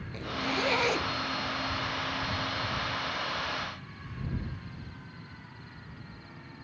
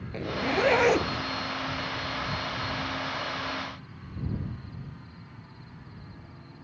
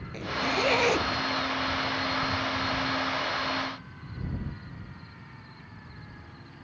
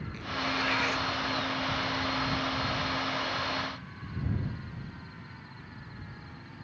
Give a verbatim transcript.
(no speech)